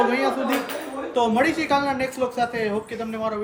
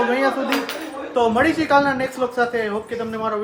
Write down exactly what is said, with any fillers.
અહીંયા સુધી. તો મળીશું કાલના નેક્સ્ટ વ્લોગ સાથે. હોપ કે તમને મારો